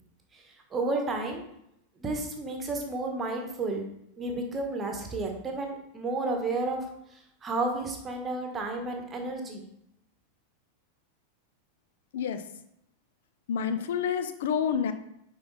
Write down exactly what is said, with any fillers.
Over time, this makes us more mindful. We become less reactive and more aware of how we spend our time and energy. Yes, mindfulness grow naturally